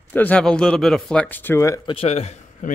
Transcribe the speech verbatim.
It does have a little bit of flex to it, which I, I mean,